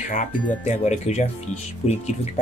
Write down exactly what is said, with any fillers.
rápido até agora que eu já fiz, por incrível que pareça.